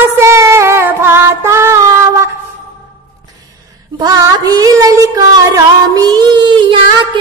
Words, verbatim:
से भातावा भाभी ललिका रामिया